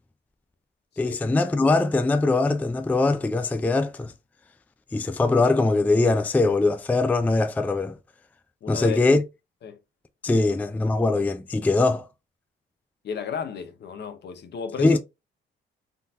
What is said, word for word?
Le dice, anda a probarte, anda a probarte, anda a probarte, que vas a quedar. tos-". Y se fue a probar como que te diga, no sé, boludo, Ferro, no era Ferro, pero no Uno sé de... qué. Sí. Sí, no, no me acuerdo bien. Y quedó. Y era grande, no, no, porque si tuvo premio. Sí,